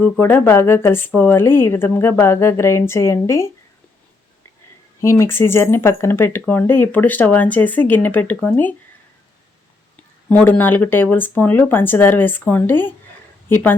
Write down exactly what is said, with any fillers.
ఇవి కూడా బాగా కలిసిపోవాలి. ఈ విధంగా బాగా గ్రైండ్ చేయండి. ఈ మిక్సీ జార్ని పక్కన పెట్టుకోండి. ఇప్పుడు స్టవ్ ఆన్ చేసి గిన్నె పెట్టుకొని మూడు నాలుగు టేబుల్ స్పూన్లు పంచదార వేసుకోండి. ఈ